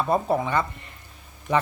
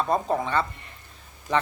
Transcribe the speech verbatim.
พร้อมกล่องนะครับรา